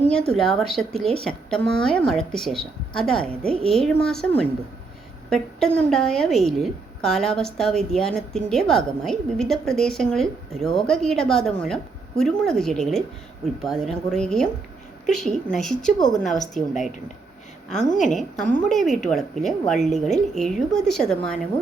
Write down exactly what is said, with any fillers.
കഴിഞ്ഞ തുലാവർഷത്തിലെ ശക്തമായ മഴയ്ക്ക് ശേഷം, അതായത് ഏഴ് മാസം മുൻപ് പെട്ടെന്നുണ്ടായ വെയിലിൽ കാലാവസ്ഥാ വ്യതിയാനത്തിൻ്റെ ഭാഗമായി വിവിധ പ്രദേശങ്ങളിൽ രോഗകീടബാധ മൂലം കുരുമുളക് ചെടികളിൽ ഉൽപ്പാദനം കുറയുകയും കൃഷി നശിച്ചു പോകുന്ന അവസ്ഥയുണ്ടായിട്ടുണ്ട്. അങ്ങനെ നമ്മുടെ വീട്ടുവളപ്പിലെ വള്ളികളിൽ എഴുപത് ശതമാനവും